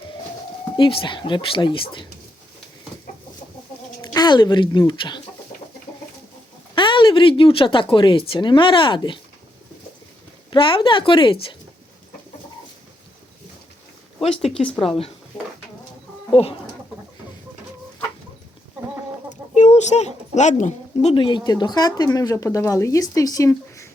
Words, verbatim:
І все, вже пішла їсти. Але вреднюча. Але вреднюча та кориця, нема ради. Правда, кориця? Ось такі справи. О! І усе. Ладно, буду я йти до хати, ми вже подавали їсти всім.